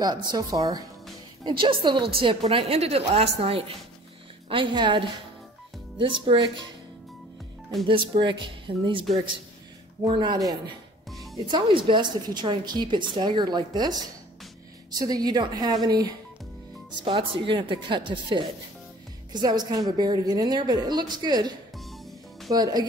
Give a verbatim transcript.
gotten so far. And just a little tip, when I ended it last night, I had this brick and this brick and these bricks were not in. It's always best if you try and keep it staggered like this so that you don't have any spots that you're gonna have to cut to fit. Because that was kind of a bear to get in there, but it looks good. But again,